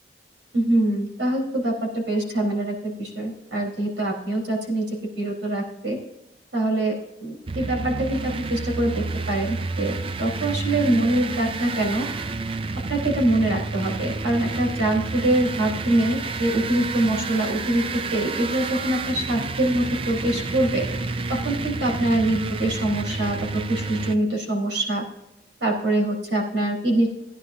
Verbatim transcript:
হুম, তাহলে তো ব্যাপারটা বেশ ঝামেলার একটা বিষয়। আর যেহেতু আপনিও চাচ্ছেন নিজেকে বিরত রাখতে, তাহলে উম এই ব্যাপারটা কিন্তু আপনি চেষ্টা করে দেখতে পারেন যে, যত আসলে মনে যাক না কেন, আপনাকে এটা মনে রাখতে হবে। কারণ একটা জাঙ্ক ফুডের মাধ্যমে যে অতিরিক্ত মসলা, অতিরিক্ত তেল এগুলো যখন আপনার স্বাস্থ্যের মধ্যে প্রবেশ করবে, তখন কিন্তু আপনার হৃদরোগের সমস্যা, তারপর ফুসফুসজনিত সমস্যা, তারপরে হচ্ছে আপনার কিডনি